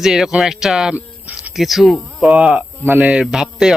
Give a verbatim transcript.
যে এরকম একটা কিছু পাওয়া মানে ভাবতে